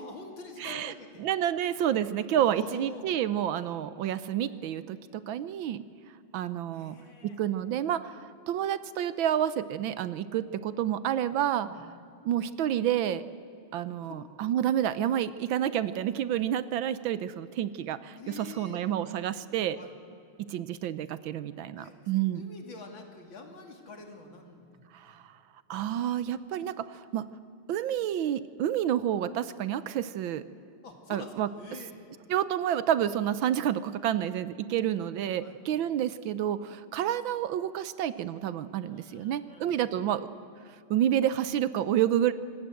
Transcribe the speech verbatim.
あ、ほんとに使えなかったってなので、そうですね、今日はいちにちもう、あの、お休みっていう時とかに、あの、行くので、ま、友達と予定を合わせてね、あの、行くってこともあれば、もうひとりで、あの、あ、もうダメだ、山い行かなきゃみたいな気分になったら、ひとりでその天気が良さそうな山を探して、いちにちひとりで出かけるみたいな。え、うん。海ではなく山に惹かれるのはなんでですか？ああ、やっぱりなんか、ま、海海の方が確かにアクセス、あ、そうなんすか。あま、しへえ。しようと思えば多分そんなさんじかんとかかかんない、全然行けるので、行はい。けるんですけど、体を動かしたいっていうのも多分あるんですよね。海だと、ま、海辺で走るか泳ぐぐ